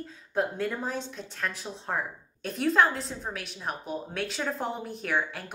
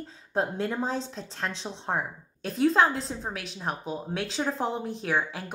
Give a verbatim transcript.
but minimize potential harm. If you found this information helpful, make sure to follow me here and go